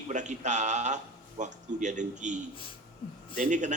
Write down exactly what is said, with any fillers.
kepada kita waktu dia dengki. Dan ini kadang